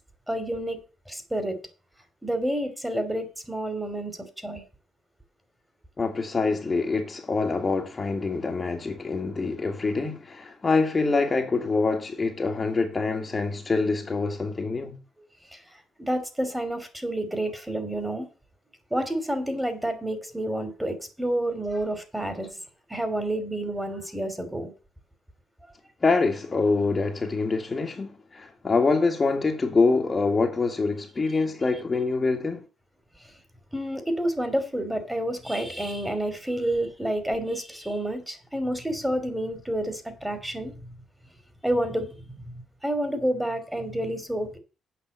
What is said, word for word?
a unique spirit, the way it celebrates small moments of joy. Uh, precisely, it's all about finding the magic in the everyday. I feel like I could watch it a hundred times and still discover something new. That's the sign of truly great film, you know. Watching something like that makes me want to explore more of Paris. I have only been once years ago. Paris, oh, that's a dream destination. I've always wanted to go. Uh, what was your experience like when you were there? Mm, it was wonderful, but I was quite young and I feel like I missed so much. I mostly saw the main tourist attraction. I want to I want to go back and really soak